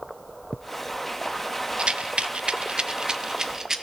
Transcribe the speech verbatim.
(no speech)